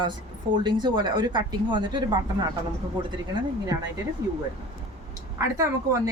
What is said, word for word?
Foldings പോലെ ഒരു cutting വന്നിട്ട് ഒരു ബട്ടൺ ആട്ടോ നമുക്ക് കൊടുത്തിരിക്കുന്നത്. ഇങ്ങനെയാണ് അതിൻ്റെ ഒരു വ്യൂ വരുന്നത്. അടുത്ത നമുക്ക് വന്ന്